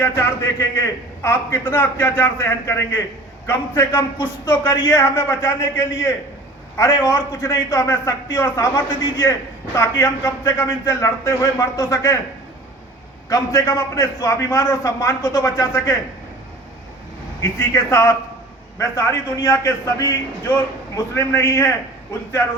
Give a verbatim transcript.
अत्याचार देखेंगे, आप कितना अत्याचार सहन करेंगे? कम से कम कुछ तो करिए हमें बचाने के लिए। अरे और कुछ नहीं तो हमें शक्ति और सामर्थ्य दीजिए ताकि हम कम से कम इनसे लड़ते हुए मर तो सके, कम से कम अपने स्वाभिमान और सम्मान को तो बचा सके। इसी के साथ मैं सारी दुनिया के सभी जो मुस्लिम नहीं हैं उनसे